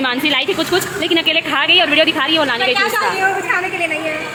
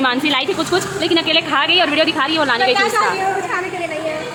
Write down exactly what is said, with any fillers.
मानसी लाई थी कुछ कुछ, लेकिन अकेले खा गई और वीडियो दिखा रही है वो लाने गई थी उसका। खाने के लिए नहीं है।